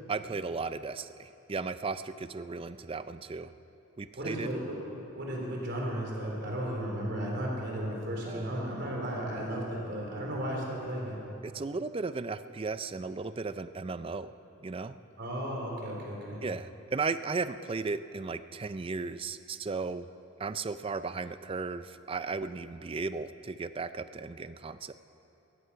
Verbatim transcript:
I played a lot of Destiny. Yeah, my foster kids were real into that one too. We What is played it. what what is what genre is that? I don't even remember. I know I played it when it first came out. I'm not gonna lie, I loved it, but I don't know why I stopped playing it. It's a little bit of an F P S and a little bit of an M M O, you know? Oh, okay, okay, okay. Yeah. And I, I haven't played it in like ten years, so I'm so far behind the curve, I, I wouldn't even be able to get back up to endgame concept.